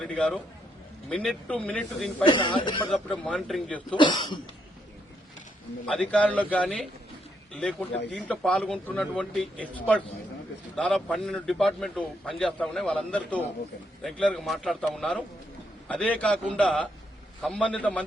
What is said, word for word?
రెడ్డి గారు minute to minute దీనిపైన ఎప్పటికప్పుడు మానిటరింగ్ చేస్తూ అధికారులకు కానీ లేకుంటే దీంట్లో పాల్గొంటున్నటువంటి ఎక్స్పర్ట్స్ దాదాపు పన్నెండు డిపార్ట్మెంట్ పనిచేస్తా ఉన్నాయి, వాళ్ళందరితో రెగ్యులర్ గా మాట్లాడుతూ ఉన్నారు. అదే కాకుండా సంబంధిత